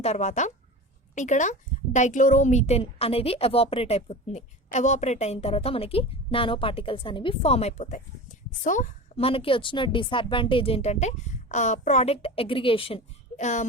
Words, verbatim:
తర్వాత ఇక్కడ డైక్లోరోమీథేన్ అనేది ఎవాపరేట్ అయిపోతుంది. ఎవాపరేట్ అయిన తర్వాత మనకి నానో పార్టికల్స్ అనేవి ఫామ్ అయిపోతాయి. సో మనకి వచ్చిన డిసడ్వాంటేజ్ ఏంటంటే ప్రోడక్ట్ అగ్రిగేషన్.